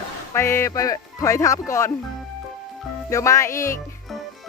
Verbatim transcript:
ไปไปถอยทับก่อนเดี๋ยวมาอีก